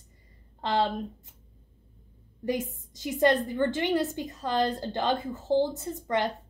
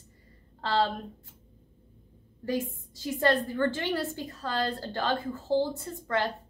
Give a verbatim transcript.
Um, they, she says, we're doing this because a dog who holds his breath